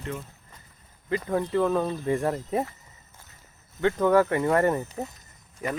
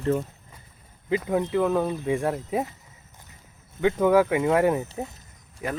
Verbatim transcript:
ಬಿಟ್ಟು ಹೊಂಟಿವಿ ಅನ್ನೋ ಒಂದು ಬೇಜಾರೈತಿ. ಬಿಟ್ಟು ಹೋಗೋಕೆ ಅನಿವಾರ್ಯನೈತಿ. ಎಲ್ಲ